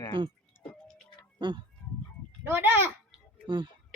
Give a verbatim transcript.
อืมอืมโดดเด้ออืม